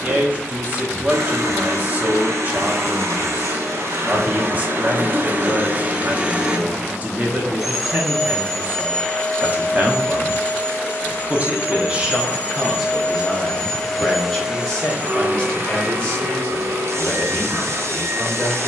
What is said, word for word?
Yet He is working my soul sharpens while He explained the word and delivered with a ten-penny song, but He found one, put it with a sharp cast of His eye, branch being sent by Mister Harry Susan, whoever he might be, from